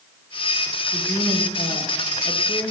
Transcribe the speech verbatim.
Agreement. Uh, adhere